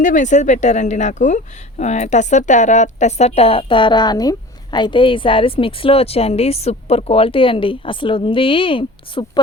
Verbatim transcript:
Message పెట్టారండి నాకు టస్సర్ తారా టస్సర్ తారా అని. అయితే ఈ శారీస్ మిక్స్లో వచ్చాయండి, సూపర్ క్వాలిటీ అండి, అసలు ఉంది సూపర్